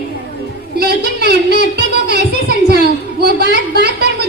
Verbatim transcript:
लेकिन मैं मैं अपने को कैसे समझाऊं? वो बात बात पर